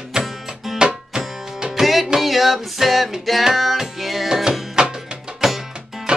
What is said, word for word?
Pick me up and set me down again.